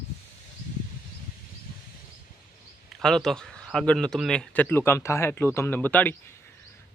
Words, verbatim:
હાલો તો આગળનું તમને જેટલું કામ થાય એટલું તમને બતાડી